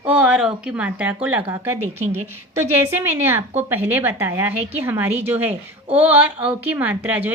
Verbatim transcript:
और ओ की मात्रा को लगाकर देखेंगे। तो जैसे मैंने आपको पहले बताया है कि हमारी जो है ओ और औ की मात्रा जो